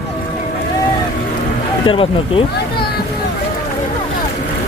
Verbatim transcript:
विचार बसणार तू